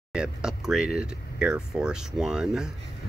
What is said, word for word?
We have upgraded Air Force One